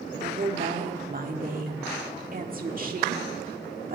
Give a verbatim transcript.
"Never mind my name," answered she.